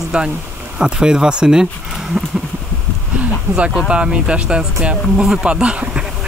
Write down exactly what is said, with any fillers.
zdań. A twoje dwa syny? Za kotami też tęsknię, bo wypada.